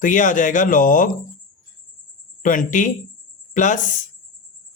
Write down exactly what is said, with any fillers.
तो ये आ जाएगा लॉग ट्वेंटी प्लस